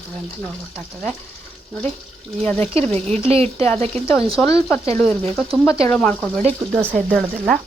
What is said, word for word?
ಅಂತ ನೋಡಿ ಗೊತ್ತಾಗ್ತದೆ. ನೋಡಿ ಈ ಅದಕ್ಕಿರಬೇಕು ಇಡ್ಲಿ ಹಿಟ್ಟು ಅದಕ್ಕಿಂತ ಒಂದು ಸ್ವಲ್ಪ ತೆಳು ಇರಬೇಕು, ತುಂಬ ತೆಳು ಮಾಡ್ಕೊಳ್ಬೇಡಿ ದೋಸೆ ಎದ್ದೇಳೋದಿಲ್ಲ.